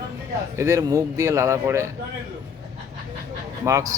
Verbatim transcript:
এদের মুখ দিয়ে লালা পড়ে, মাস্ক